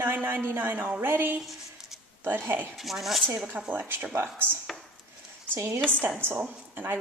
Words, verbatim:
nine ninety-nine already, but hey, why not save a couple extra bucks? So you need a stencil, and I